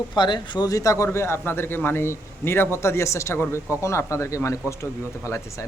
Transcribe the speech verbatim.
পারে সহযোগিতা করবে, আপনাদেরকে মানে নিরাপত্তা দেওয়ার চেষ্টা করবে, কখনো আপনাদেরকে মানে কষ্ট বিপদে ফেলাতে চায়।